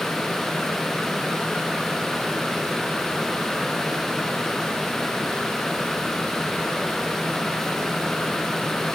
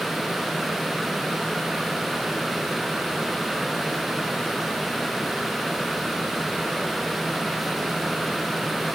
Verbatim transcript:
(no speech)